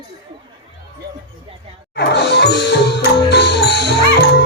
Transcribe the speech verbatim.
(no speech)